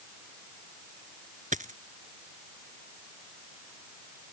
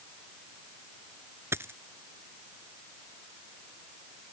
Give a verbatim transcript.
(no speech)